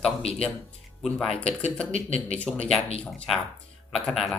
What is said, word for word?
ต้องมีเรื่องวุ่นวายเกิดขึ้นสักนิดหนึ่งในช่วงระยะนี้ของชาวลัคนารา